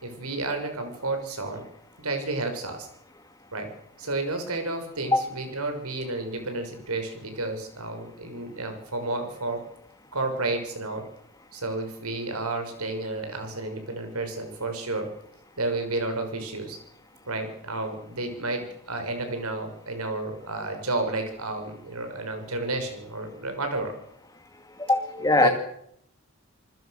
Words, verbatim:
If we are in a comfort zone, it actually helps us, right? So in those kind of things, we cannot be in an independent situation because uh, in uh, for more for corporates and all. So if we are staying in a, as an independent person, for sure there will be a lot of issues, right? Um, they might uh, end up in our in our uh, job, like um, you know, you know, termination or whatever. Yeah, That